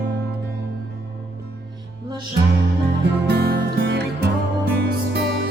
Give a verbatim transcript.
Блаженне